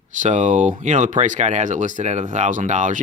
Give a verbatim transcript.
So, you know, the price guide has it listed at one thousand dollars.